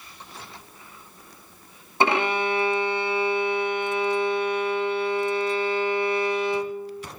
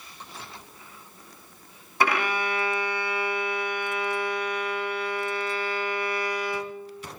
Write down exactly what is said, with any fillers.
(no speech)